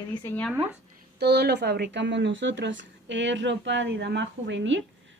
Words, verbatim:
diseñamos, todo lo fabricamos nosotros. Es ropa de dama juvenil,